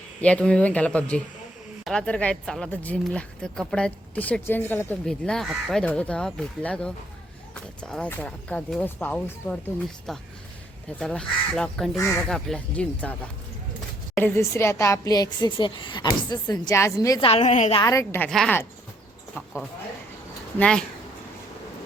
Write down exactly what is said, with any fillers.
या तुम्ही पण खेळा पबजी. चला तर काय चालला तर जिमला. तर कपडा टी शर्ट चेंज केला तो भिजला, हातपाय धुत होता भिजला तो. तर चला तर अख्खा दिवस पाऊस पडतो नुसता. तर चला ब्लॉग कंटिन्यू बघा आपल्या जिमचा. आता आणि दुसरी आता आपली एक्सरसाइज एक्सरसाइज आज मी चालवणार डायरेक्ट ढगात नको नाही